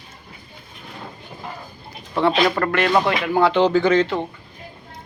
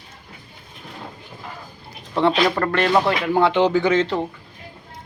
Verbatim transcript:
Pag ang pinaproblema ko, ito mga tubig rito.